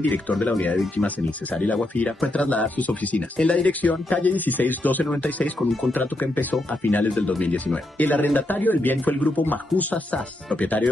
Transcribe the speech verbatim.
director de la Unidad de Víctimas en el Cesar y La Guajira, fue trasladar sus oficinas en la dirección calle dieciséis doce noventa y seis con un contrato que empezó a finales del dos mil diecinueve. El arrendatario del bien fue el grupo Majusa S A S, propietario